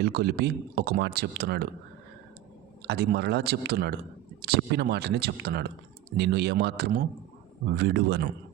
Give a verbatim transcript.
మేల్కొలిపి ఒక మాట చెప్తున్నాడు. అది మరలా చెప్తున్నాడు. చెప్పిన మాటనే చెప్తున్నాడు. నిన్ను ఏమాత్రము విడువను.